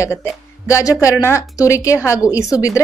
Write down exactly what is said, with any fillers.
ಆಗುತ್ತೆ. ಗಾಜಕರ್ಣ, ತುರಿಕೆ ಹಾಗೂ ಇಸು ಬಿದ್ರೆ